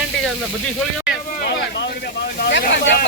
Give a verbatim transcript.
બધી છોડીઓ